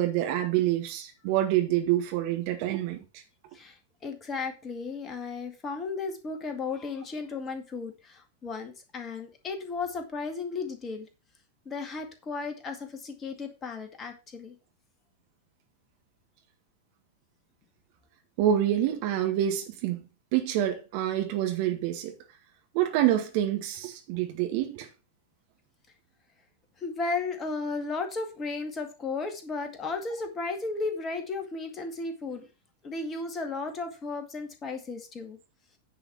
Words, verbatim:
their beliefs. What did they do for entertainment? Exactly. I found this book about ancient Roman food once and it was surprisingly detailed. They had quite a sophisticated palate actually. Oh, really? I always fi- pictured uh, it was very basic. What kind of things did they eat? Well, uh, lots of grains, of course, but also surprisingly variety of meats and seafood. They use a lot of herbs and spices too.